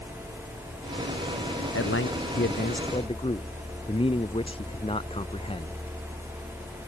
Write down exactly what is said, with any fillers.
At length he advanced toward the group, the meaning of which he could not comprehend.